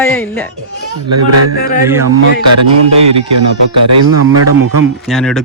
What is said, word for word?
ഇല്ല. ഈ അമ്മ കരഞ്ഞുകൊണ്ടേ ഇരിക്കുകയാണ്. അപ്പൊ കരയുന്ന അമ്മയുടെ മുഖം ഞാൻ എടുക്കും.